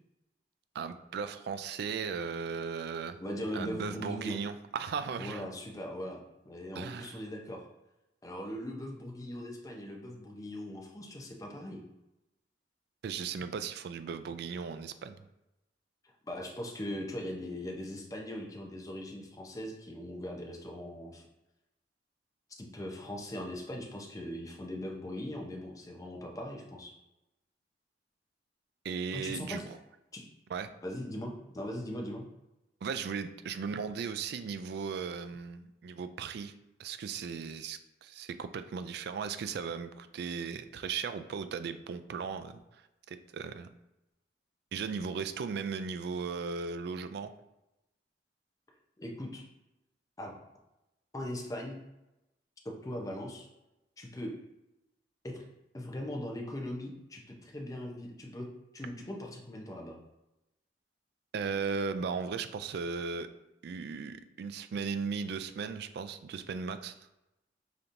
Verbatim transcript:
Un plat français, euh, On va dire le un bœuf bœuf bourguignon. bourguignon. Ah, je- Voilà, super, voilà. Et en plus, on est d'accord. Alors, le, le bœuf bourguignon d'Espagne et le bœuf bourguignon en France, tu vois, c'est pas pareil. je sais même pas s'ils font du bœuf bourguignon en Espagne. Bah, je pense que, tu vois, il y a des, il y a des Espagnols qui ont des origines françaises qui ont ouvert des restaurants type français en Espagne. Je pense qu'ils font des bœufs bourguignons, mais bon, c'est vraiment pas pareil, je pense. Ah, tu Et sens pas? du coup, Tu... ouais. Vas-y, dis-moi. Non, vas-y, dis-moi, dis-moi. En fait, je voulais, je me demandais aussi niveau, euh, niveau prix, est-ce que c'est, c'est complètement différent? Est-ce que ça va me coûter très cher ou pas? Ou t'as des bons plans, euh, peut-être, euh, déjà niveau resto, même niveau, euh, logement? Écoute, ah, en Espagne, surtout à Valence, tu peux être vraiment dans l'économie. Tu peux très bien vivre. Tu peux, tu, tu comptes partir combien de temps là-bas? Euh, bah, en vrai, je pense, euh, u- une semaine et demie, deux semaines, je pense, deux semaines max.